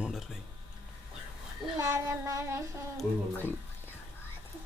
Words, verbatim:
Bismillahirrahmanirrahim.